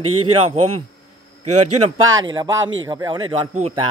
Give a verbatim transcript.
ดีพี่น้องผมเกิดยุ่นน้ำป้านี่แหละบ้ามีเขาไปเอาในดอนปูตา